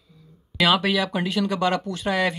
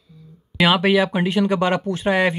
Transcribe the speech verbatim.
यहाँ पे ये आप कंडीशन का बारा पूछ रहा है,